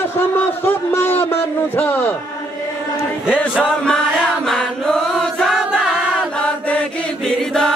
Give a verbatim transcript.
सम्म सब माया मान्नु छ हे सब माया मान्नु छ बालकदेखि वृद्ध